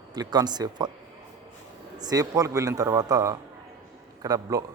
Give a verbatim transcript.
Click on save fall. Save ఫాల్కి వెళ్ళిన తర్వాత ఇక్కడ బ్లో